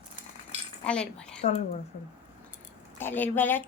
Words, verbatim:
তালের বড়া তালের বড়া তালের বড়া